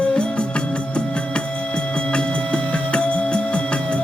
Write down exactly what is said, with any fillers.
(no speech)